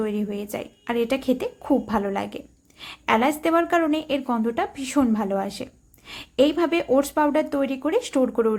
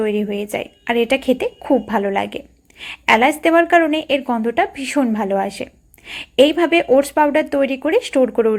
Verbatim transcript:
তৈরি হয়ে যায় আর এটা খেতে খুব ভালো লাগে। এলাচ দেওয়ার কারণে এর গন্ধটা ভীষণ ভালো আসে। এইভাবে ওটস পাউডার তৈরি করে স্টোর করে